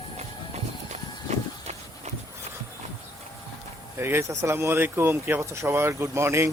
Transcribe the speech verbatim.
Hey guys, assalamu alaikum. কি অবস্থা সবার? Good morning.